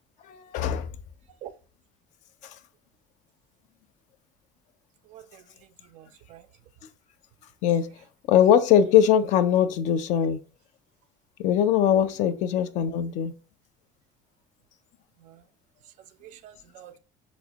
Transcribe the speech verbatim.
What they really give us, right? Yes. And what certification cannot do, sorry. You were talking about what certifications cannot do. Well, certifications do not.